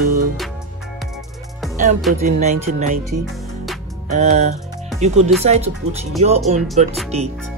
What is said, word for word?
I'm putting nineteen ninety. Uh, you could decide to put your own birth date